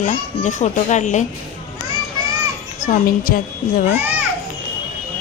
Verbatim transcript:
म्हणजे फोटो काढले स्वामींच्या जवळ.